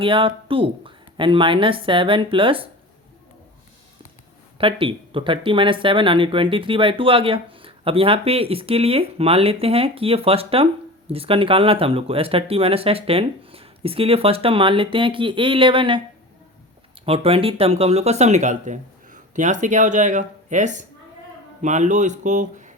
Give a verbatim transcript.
गया to and minus seven plus thirty, तो thirty minus seven यानी ट्वेंटी थ्री बाई टू आ गया। अब यहाँ पे इसके लिए मान लेते हैं कि ये फर्स्ट टर्म जिसका निकालना था हम लोग को S thirty minus S ten, इसके लिए फर्स्ट टर्म मान लेते हैं कि ए इलेवन है और ट्वेंटी टर्म का हम लोग का सम निकालते हैं। तो यहाँ से क्या हो जाएगा एस, मान लो इसको